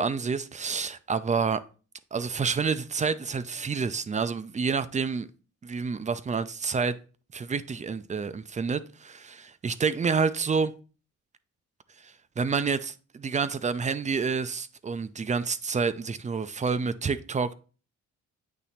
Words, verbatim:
ansiehst. Aber also verschwendete Zeit ist halt vieles, ne? Also je nachdem, wie was man als Zeit für wichtig en- äh, empfindet. Ich denke mir halt so, wenn man jetzt die ganze Zeit am Handy ist und die ganze Zeit sich nur voll mit TikTok